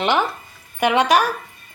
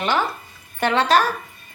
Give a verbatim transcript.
తర్వాత